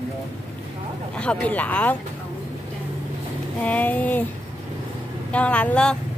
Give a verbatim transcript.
Hộp thịt lợn đây, ngon lành luôn.